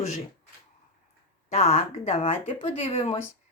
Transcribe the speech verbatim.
Так, давайте подивимось.